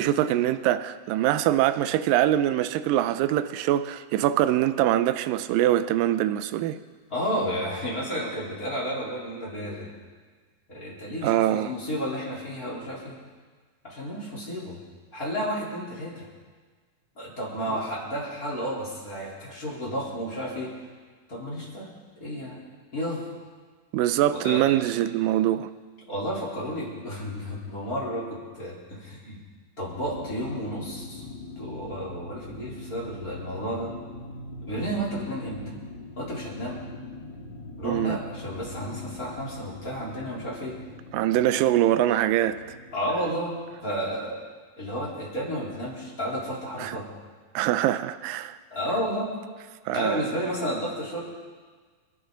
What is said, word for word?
يشوفك ان انت لما يحصل معاك مشاكل اقل من المشاكل اللي حصلت لك في الشغل يفكر ان انت ما عندكش مسؤولية واهتمام بالمسؤولية. اه يعني مثلا كانت بتقال عليا موضوع ان انا بارد. انت ليه مش عارف اه. المصيبه اللي احنا فيها ومش عارف ايه؟ عشان ده مش مصيبه، حلها واحد اتنين تلاته. طب ما هو ح- ده الحل اه، بس هيحتاج شغل ضخم ومش عارف ايه. طب ما نشتغل ايه يعني، يلا. بالظبط نمنج الموضوع. والله فكروني ب- بمره كنت طبقت يوم ونص و- وانا في الجيش بسبب الموضوع ده. بيقول لي هو انت بتنام امتى؟ هو انت مش هتنام؟ قلت لهم لا، مم. عشان بس هنصحى الساعه خمسة وبتاع عندنا مش عارف ايه. عندنا شغل ورانا حاجات. اه والله. ف اللي هو انت يا ابني ما بتنامش، تعالى اتفضل حركه. اه والله. ف... انا بالنسبه لي مثلا ضغط الشغل